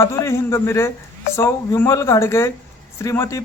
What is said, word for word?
माधुरी हिंगमिरे, सौ विमल घाडगे, श्रीमती